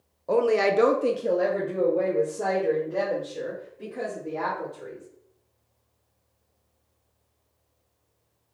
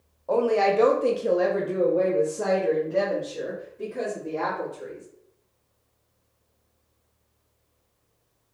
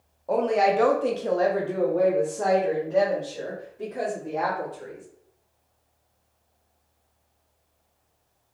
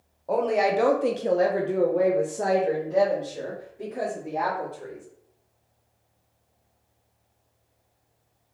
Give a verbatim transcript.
Only I don't think he'll ever do away with cider in Devonshire because of the apple trees.